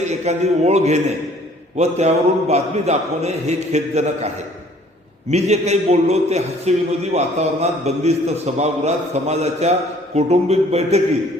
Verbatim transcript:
एखादी ओळ घेणे व त्यावरून बातमी दाखवणे हे खेदजनक आहे. मी जे काही बोललो ते हास्यविनोदी वातावरणात, बंदिस्त सभागृहात, समाजाच्या कौटुंबिक बैठकीत